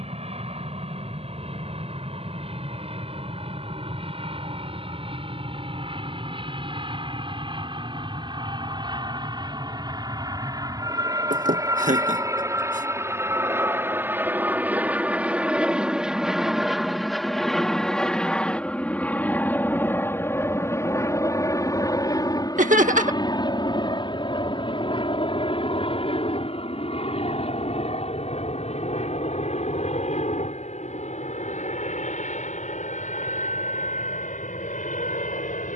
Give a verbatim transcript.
(no speech)